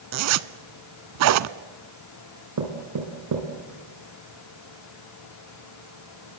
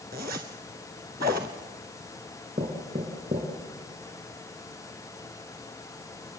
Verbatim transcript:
(no speech)